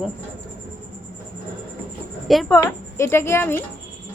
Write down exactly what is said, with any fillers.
এরপর এটাকে আমি